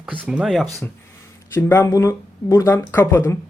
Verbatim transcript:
kısmına yapsın. Şimdi ben bunu buradan kapadım.